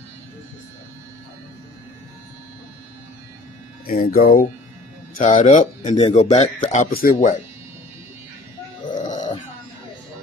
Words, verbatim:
And go tie it up, and then go back the opposite way.